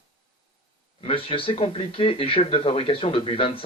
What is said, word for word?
Monsieur C'est Compliqué est chef de fabrication depuis vingt-cinq ans.